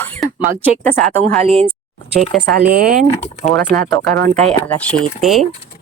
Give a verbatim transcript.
Mag-check ta sa atong halin. Check ta sa halin. Oras na to karon kay alas siyete.